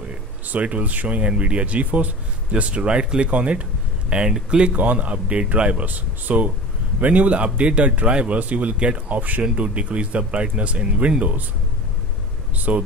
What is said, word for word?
So it was showing NVIDIA GeForce. Just right click on it and click on update drivers. So when you will update the drivers, you will get option to decrease the brightness in Windows. So